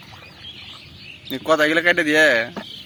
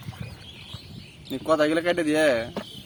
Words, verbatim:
কথাগুলো কেটে দিয়ে